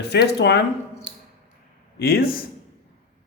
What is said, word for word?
The first one is